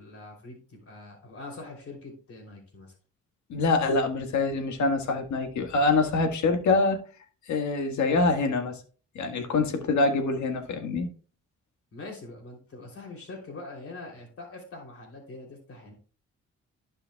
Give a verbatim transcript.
العفريت يبقى أبقى أنا صاحب شركة نايكي مثلا. لا لا، بتهيألي مش أنا صاحب نايكي، أنا صاحب شركة آه، زيها هنا مثلا، يعني الكونسبت ده أجيبه لهنا، فاهمني؟ ماشي بقى، ما أنت تبقى صاحب الشركة بقى هنا، افتح افتح محلات هنا، تفتح هنا.